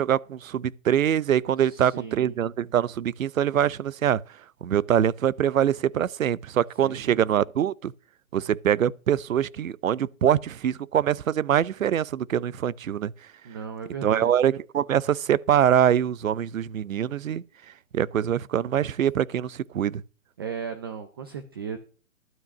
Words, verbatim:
jogar com sub treze, aí quando ele tá com treze Sim, anos, ele tá no sub quinze, então ele vai achando assim, ah, o meu talento vai prevalecer para sempre. Só que quando sim. chega no adulto, você pega pessoas que onde o porte físico começa a fazer mais diferença do que no infantil, né? Não, é Então é a verdade. hora que começa a separar aí os homens dos meninos e, e a coisa vai ficando mais feia para quem não se cuida. É, não, com certeza.